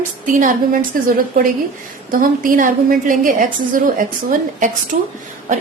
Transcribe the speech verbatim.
तीन आर्गुमेंट्स की जरूरत पड़ेगी, तो हम तीन आर्गुमेंट लेंगे x zero, x one, x to, और